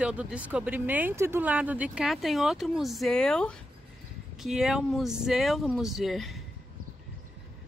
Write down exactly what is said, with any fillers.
Museu do Descobrimento, e do lado de cá tem outro museu, que é o museu, vamos ver,